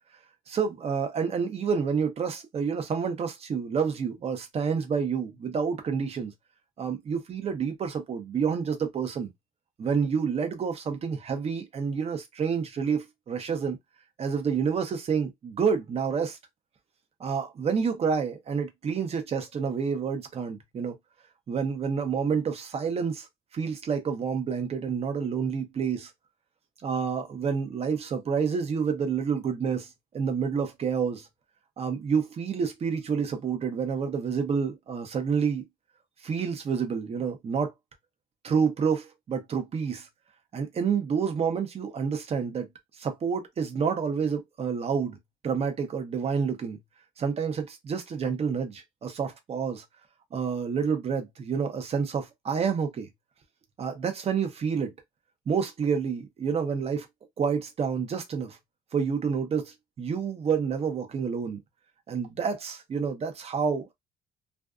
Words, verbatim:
So uh, and and even when you trust, uh, you know someone trusts you, loves you, or stands by you without conditions, um, you feel a deeper support beyond just the person. When you let go of something heavy, and you know strange relief rushes in, as if the universe is saying, good, now rest. Uh, when you cry and it cleans your chest in a way words can't, you know when when a moment of silence feels like a warm blanket and not a lonely place, uh, when life surprises you with a little goodness in the middle of chaos, um, you feel spiritually supported whenever the visible uh, suddenly feels visible, you know not through proof but through peace. And in those moments you understand that support is not always uh, loud, dramatic, or divine looking. Sometimes it's just a gentle nudge, a soft pause, a little breath, you know a sense of I am okay. Uh, that's when you feel it most clearly, you know when life quiets down just enough for you to notice you were never walking alone. And that's you know that's how